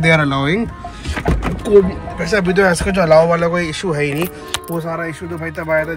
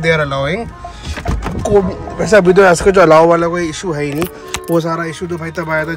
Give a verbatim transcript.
they are allowing वैसे अभी तो ऐसा जो अलाव वाला कोई इशू है ही नहीं, वो सारा इशू तो भाई तब आया था